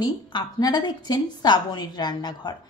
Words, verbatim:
আপনারা দেখছেন শ্রাবণীর রান্নাঘর।